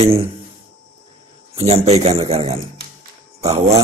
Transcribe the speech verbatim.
menyampaikan rekan-rekan bahwa